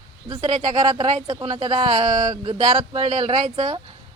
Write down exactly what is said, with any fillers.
दुसऱ्याच्या घरात राहायचं, कोणाच्या दा दारात पडलेलं राहायचं